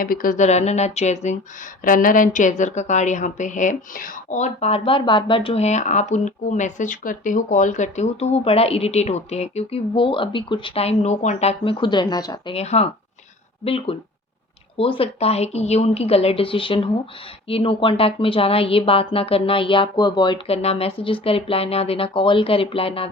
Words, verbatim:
Because the runner are chasing, runner and chaser का card यहाँ पे है। और बार बार बार बार जो है आप उनको मैसेज करते हो, कॉल करते हो तो वो बड़ा इरिटेट होते हैं, क्योंकि वो अभी कुछ टाइम नो कॉन्टैक्ट में खुद रहना चाहते हैं। हाँ बिल्कुल हो सकता है कि ये उनकी गलत डिसीजन हो, ये नो कांटेक्ट में जाना, ये बात ना करना, ये आपको अवॉइड करना, मैसेजेस का रिप्लाई ना देना, कॉल का रिप्लाई ना